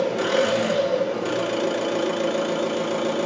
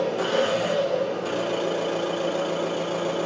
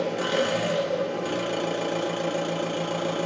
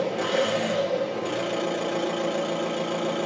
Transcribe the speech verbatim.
(no speech)